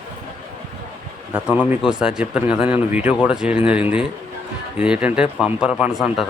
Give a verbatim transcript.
గతంలో మీకు ఒకసారి చెప్పాను కదా, నేను వీడియో కూడా చేయడం జరిగింది. ఇది ఏంటంటే పంపర పనస అంటారు.